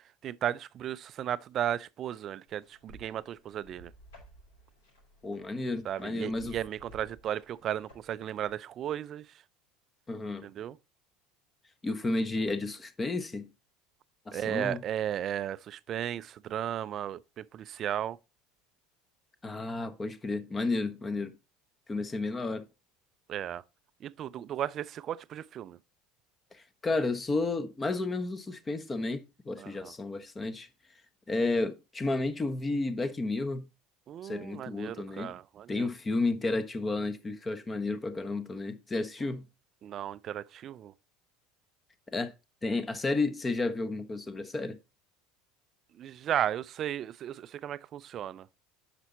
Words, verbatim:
tentar descobrir o assassinato da esposa. Ele quer descobrir quem matou a esposa dele, Pô, maneiro, sabe? maneiro, E, mas e é o. meio contraditório porque o cara não consegue lembrar das coisas, Uhum. entendeu? E o filme é de, é de suspense? É, Ação? é, é suspense, drama, bem policial. Ah, pode crer. Maneiro, maneiro. O filme é ser bem na hora. É. E tu, tu, tu gosta desse qual tipo de filme? Cara, eu sou mais ou menos do suspense também. Gosto de Aham. ação bastante. É, ultimamente eu vi Black Mirror. Série Hum, muito boa maneiro, também. cara, Tem o maneiro. filme interativo lá na Netflix que eu acho maneiro pra caramba também. Você assistiu? Não, interativo? É. Tem a série. Você já viu alguma coisa sobre a série? Já, eu sei, eu sei, eu sei como é que funciona.